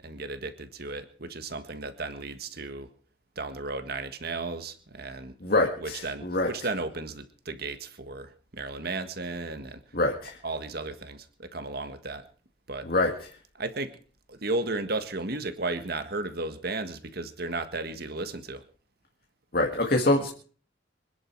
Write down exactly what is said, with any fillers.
and get addicted to it, which is something that then leads to down the road Nine Inch Nails, and right, which then right. which then opens the, the gates for Marilyn Manson and right. all these other things that come along with that. But right. I think the older industrial music, why you've not heard of those bands, is because they're not that easy to listen to. Right. Okay. So